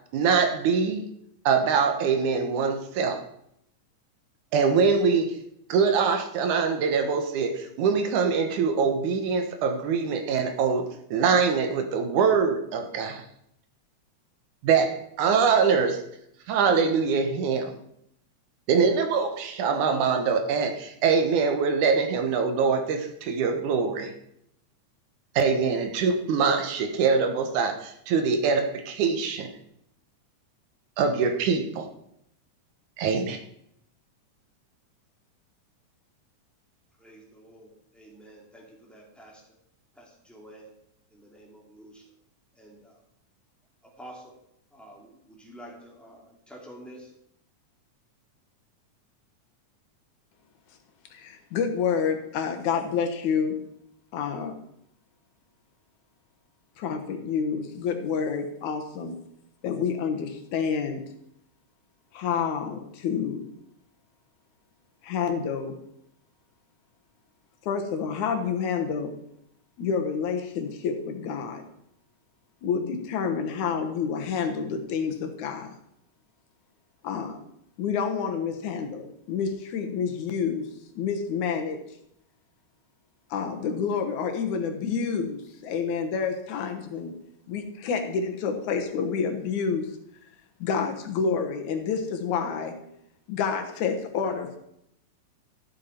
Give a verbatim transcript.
not be about, amen, oneself. And when we, good when we come into obedience, agreement, and alignment with the word of God that honors, hallelujah, him. And amen, we're letting him know, Lord, this is to your glory. Amen. And to my Shekinah, to the edification of your people. Amen. Praise the Lord. Amen. Thank you for that, Pastor. Pastor Joanne, in the name of Yahushua. And uh, Apostle, uh, would you like to uh, touch on this? Good word. Uh, God bless you, uh, Prophet Hughes. Good word. Awesome that we understand how to handle, first of all, how you handle your relationship with God will determine how you will handle the things of God. Uh, we don't want to mishandle, mistreat, misuse, mismanage uh, the glory, or even abuse. Amen. There's times when we can't get into a place where we abuse God's glory. And this is why God sets order